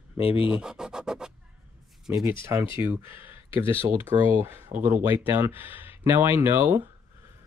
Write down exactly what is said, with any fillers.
maybe maybe it's time to give this old grow a little wipe down. Now I know